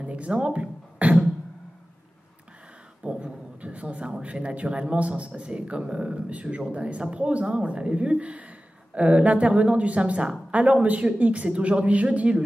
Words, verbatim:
Un exemple. Bon, de toute façon, ça, on le fait naturellement, sans se passer comme euh, M. Jourdain et sa prose, hein, on l'avait vu. Euh, L'intervenant du Samsa. Alors, M. X est aujourd'hui jeudi, le